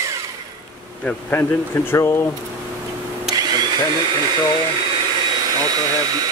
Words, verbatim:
We have pendant control, independent control. Also have